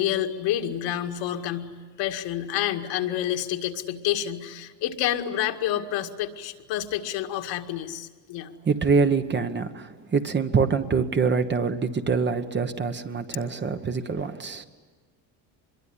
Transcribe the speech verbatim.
real breeding ground for compassion and unrealistic expectation. It can wrap your perspec- perception of happiness. Yeah. It really can. uh, It's important to curate our digital life just as much as uh, physical ones.